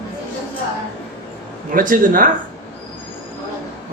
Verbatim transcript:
முளைச்சதுன்னா